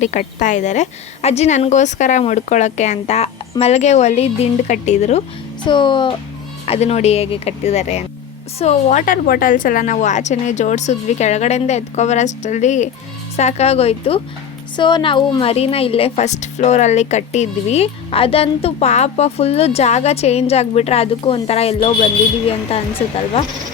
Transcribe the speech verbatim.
ಕಟ್ತಾ ಇದ್ದಾರೆ. ಅಜ್ಜಿ ನನಗೋಸ್ಕರ ಮಡ್ಕೊಳ್ಳೋಕ್ಕೆ ಅಂತ ಮಲ್ಲಿಗೆ ಒಲಿ ದಿಂಡು ಕಟ್ಟಿದ್ರು. ಸೊ ಅದು ನೋಡಿ ಹೇಗೆ ಕಟ್ಟಿದ್ದಾರೆ. ಸೊ ವಾಟರ್ ಬಾಟಲ್ಸ್ ಎಲ್ಲ ನಾವು ಆಚೆನೇ ಜೋಡಿಸಿದ್ವಿ, ಕೆಳಗಡೆಯಿಂದ ಎತ್ಕೊಬರೋಷ್ಟರಲ್ಲಿ ಸಾಕಾಗೋಯ್ತು. ಸೊ ನಾವು ಮರಿನ ಇಲ್ಲೇ ಫಸ್ಟ್ ಫ್ಲೋರಲ್ಲಿ ಕಟ್ಟಿದ್ವಿ. ಅದಂತೂ ಪಾಪ ಫುಲ್ಲು ಜಾಗ ಚೇಂಜ್ ಆಗಿಬಿಟ್ರೆ ಅದಕ್ಕೂ ಒಂಥರ ಎಲ್ಲೋ ಬಂದಿದ್ದೀವಿ ಅಂತ ಅನಿಸುತ್ತಲ್ವ.